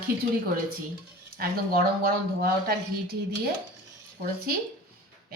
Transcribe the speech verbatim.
খিচুড়ি করেছি, একদম গরম গরম ধোয়া ওঠা ঘি টি দিয়ে করেছি।